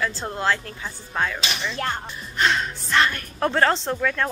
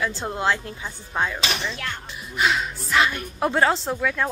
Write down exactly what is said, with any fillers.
until the lightning passes by or whatever. Yeah. Sigh. Oh, but also we're now